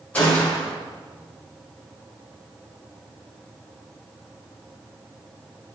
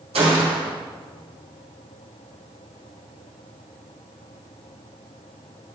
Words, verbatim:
(no speech)